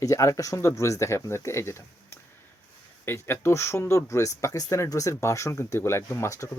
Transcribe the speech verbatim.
এই যে আরেকটা সুন্দর ড্রেস দেখে আপনাদেরকে, এই যেটা এই এত সুন্দর ড্রেস, পাকিস্তানের ড্রেসের ভার্সন কিন্তু এগুলো একদম মাস্টার